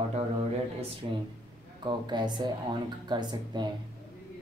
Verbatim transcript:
Auto rotate screen को कैसे on कर सकते हैं।